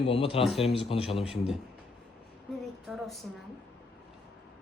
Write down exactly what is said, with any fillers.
Bomba transferimizi konuşalım şimdi. Victor Osimhen.